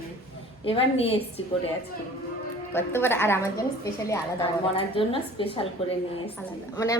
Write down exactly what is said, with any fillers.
এবার নিয়ে এসেছি করে আজকে কতবার, আর আমার জন্য স্পেশালি আলাদা, বলার জন্য স্পেশাল করে নিয়ে এসেছি। মানে